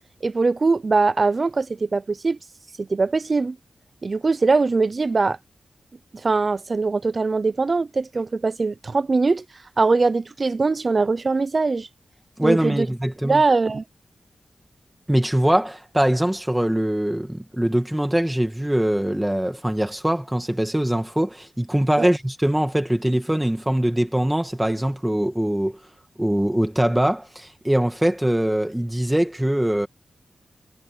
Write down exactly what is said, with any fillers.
Et pour le coup, bah avant, quand c'était pas possible, c'était pas possible. Et du coup, c'est là où je me dis, bah, enfin, ça nous rend totalement dépendants. Peut-être qu'on peut passer trente minutes à regarder toutes les secondes si on a reçu un message. Ouais, non, Donc, euh, mais de ce point de exactement. vue-là, euh, Mais tu vois, par exemple, sur euh, le, le documentaire que j'ai vu euh, la, enfin, hier soir, quand c'est passé aux infos, il comparait ouais, justement en fait le téléphone à une forme de dépendance, et par exemple au, au, au- au tabac. Et en fait, euh, il disait que